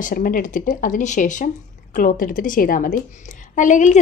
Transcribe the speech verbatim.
Measurement എടുത്തിട്ട് അതിന് ശേഷം ക്ലോത്ത് എടുത്തിട്ട് ചെയ്താൽ മതി. അല്ലെങ്കിൽ